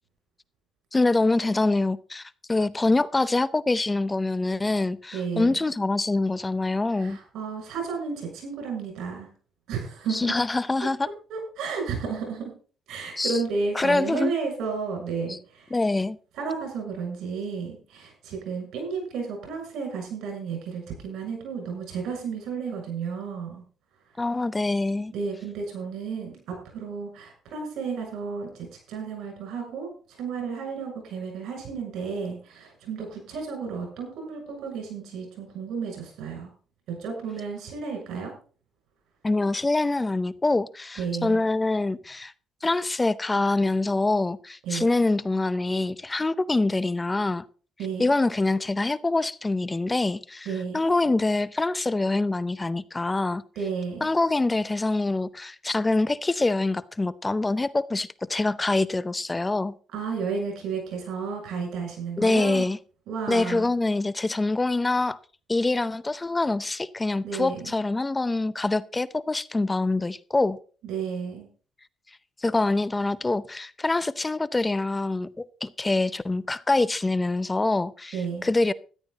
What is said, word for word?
근데 너무 대단해요. 그 번역까지 하고 계시는 거면은 네. 엄청 잘하시는 거잖아요. 어 사전은 제 친구랍니다. 그런데 저는 그래도 해외에서 네 네. 살아봐서 그런지 지금 삐님께서 프랑스에 가신다는 얘기를 듣기만 해도 너무 제 가슴이 설레거든요. 아 네. 네. 근데 저는 앞으로 프랑스에 가서 이제 직장 생활도 하고 생활을 하려고 계획을 하시는데 좀 더 구체적으로 어떤 꿈을 꾸고 계신지 좀 궁금해졌어요. 여쭤보면 실례일까요? 아니요. 실례는 아니고 네. 저는 프랑스에 가면서 네. 지내는 동안에 이제 한국인들이나 네. 이거는 그냥 제가 해 보고 싶은 일인데 네. 한국인들 프랑스로 여행 많이 가니까 네. 한국인들 대상으로 작은 패키지 여행 같은 것도 한번 해 보고 싶고 제가 가이드로서요. 아 여행을 기획해서 가이드 하시는 거요? 네. 네 와. 그거는 이제 제 전공이나 일이랑은 또 상관없이 그냥 네. 부업처럼 한번 가볍게 해 보고 싶은 마음도 있고 네. 그거 아니더라도 프랑스 친구들이랑 이렇게 좀 가까이 지내면서 네. 그들이